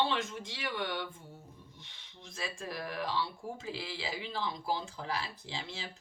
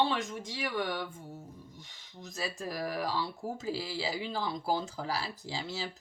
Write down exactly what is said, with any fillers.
Moi, je vous dis, heu, vous vous êtes, heu, en couple et il y a une rencontre là qui a mis un